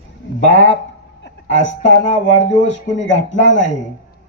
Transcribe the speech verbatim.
बाप असताना वाढदिवस कुणी घातला नाही